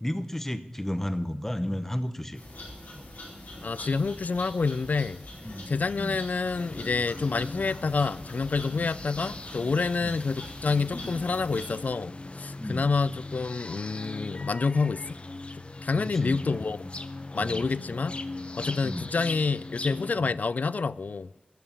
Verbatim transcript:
미국 주식 지금 하는 건가? 아니면 한국 주식? 아, 지금 한국 주식만 하고 있는데 재작년에는 이제 좀 많이 후회했다가 작년까지도 후회했다가 또 올해는 그래도 국장이 조금 살아나고 있어서 그나마 조금 음, 만족하고 있어. 당연히 그치. 미국도 뭐 많이 오르겠지만 어쨌든 국장이 요새 호재가 많이 나오긴 하더라고.